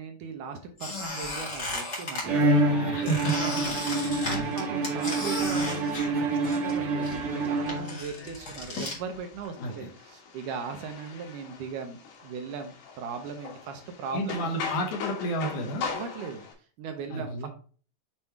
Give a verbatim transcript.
ఏంటి లాస్ట్‌కి పర్సనల్‌గా వచ్చి వెయిట్ చేస్తున్నారు. ఎవ్వరు పెట్టినా వస్తది. ఇక ఆ సమయంలో మేము దిగాం. వెళ్ళాం. ప్రాబ్లమ్ ఏంటి ఫస్ట్ ఏంటి ప్రాబ్లమ్ వాళ్ళ ఏంటి పాటలు కూడా ప్లే అవ్వట్లేదా? అవ్వట్లేదు. ఇంగ వెళ్ళాం. ఫ హ్మ్.